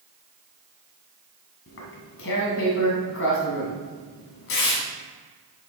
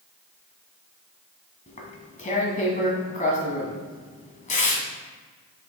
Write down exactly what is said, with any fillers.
Tearing paper across the room.